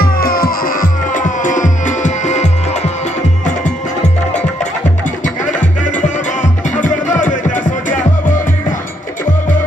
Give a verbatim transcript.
(no speech)